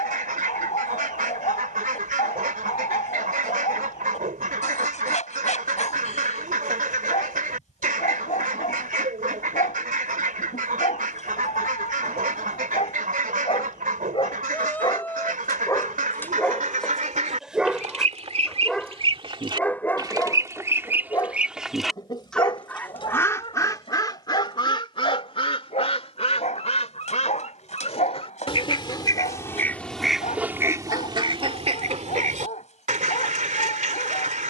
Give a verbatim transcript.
(no speech)